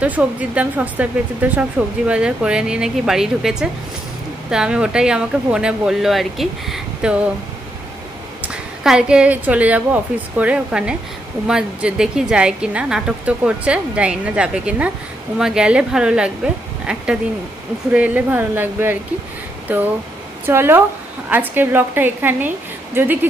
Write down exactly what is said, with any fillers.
তো সবজির দাম সস্তা পেয়েছে, তো সব সবজি বাজার করে নিয়ে নাকি বাড়ি ঢুকেছে। তো আমি ওটাই আমাকে ফোনে বললো আর কি। তো কালকে চলে যাব অফিস করে ওখানে, উমা দেখি যায় কি না, নাটক তো করছে, যাই না যাবে কি না। উমা গেলে ভালো লাগবে, একটা দিন ঘুরে এলে ভালো লাগবে আর কি। তো চলো আজকের ব্লগটা এখানেই, যদি